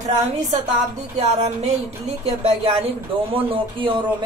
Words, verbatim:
अठारहवीं शताब्दी के आरंभ में इटली के वैज्ञानिक डोमो नोकी और